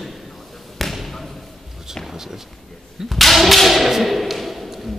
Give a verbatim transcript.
Willst du noch was essen? Hm?